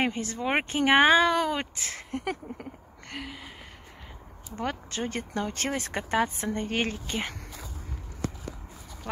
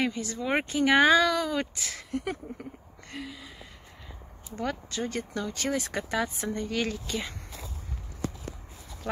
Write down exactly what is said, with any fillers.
He's working out. Вот Джудит научилась кататься на велике.